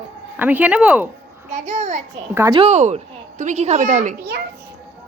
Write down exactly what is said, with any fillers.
আমি খেয়ে নেবো। গাজর আছে। গাজর? তুমি কি খাবে তাহলে?